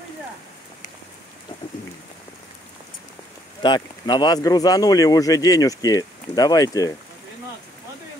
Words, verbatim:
Так, на вас грузанули уже денежки. Давайте.